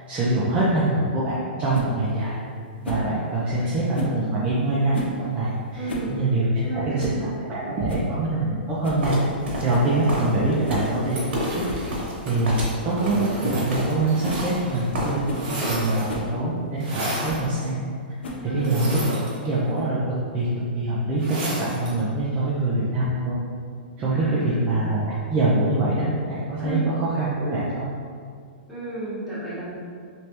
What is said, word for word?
sử dụng hết năng lượng của bạn trong một ngày dài, và bạn cần xem xét lại mình và nghỉ ngơi ra trong ngày, cũng như điều chỉnh cái sinh hoạt của bạn để có cái năng lượng tốt hơn nha. Đầu tiên các bạn nghĩ là đầu tiên thì tốt nhất là bạn cố gắng sắp xếp mình từ tối đến sáu giờ sáng. Thì bây giờ giờ của nó là cực kỳ cực kỳ hợp lý với các bạn của mình với cho cái người Việt Nam thôi. Trong cái việc mà giờ như vậy đó, bạn có thấy có khó khăn của bạn không? Ừm, tại vì là